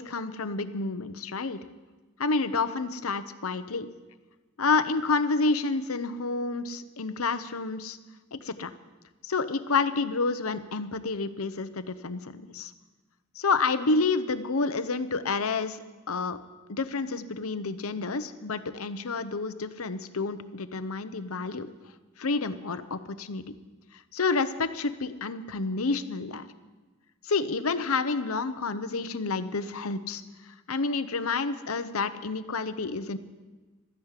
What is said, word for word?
come from big movements, right? I mean, it often starts quietly. Uh, in conversations, in homes, in classrooms, et cetera. So, equality grows when empathy replaces the defensiveness. So, I believe the goal isn't to erase uh, differences between the genders, but to ensure those differences don't determine the value, freedom, or opportunity. So, respect should be unconditional there. See, even having long conversation like this helps. I mean, it reminds us that inequality isn't